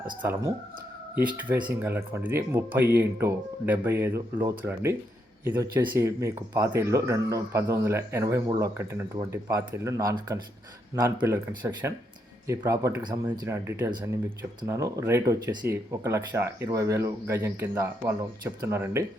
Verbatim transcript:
స్థలము. East facing అన్నటువంటిది ముప్పై ఇంటూ డెబ్బై ఐదు లోతులండి. ఇది వచ్చేసి మీకు పాతేళ్ళు రెండు పంతొమ్మిది వందల ఎనభై మూడులో కట్టినటువంటి పాతేళ్ళు నాన్ కన్స్ నాన్ పిల్లర్ కన్స్ట్రక్షన్. ఈ ప్రాపర్టీకి సంబంధించిన డీటెయిల్స్ అన్నీ మీకు చెప్తున్నాను. రేట్ వచ్చేసి ఒక లక్ష ఇరవై వేలు గజం కింద వాళ్ళు చెప్తున్నారండి.